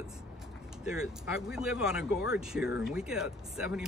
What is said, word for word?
There, I, we live on a gorge here, and we get seventy